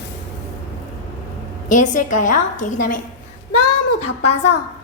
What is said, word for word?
이해했을까요? 그 다음에 너무 바빠서